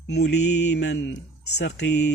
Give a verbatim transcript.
مليما سقيما.